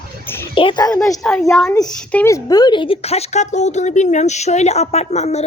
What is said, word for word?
Evet arkadaşlar, yani sitemiz böyleydi. Kaç katlı olduğunu bilmiyorum. Şöyle apartmanları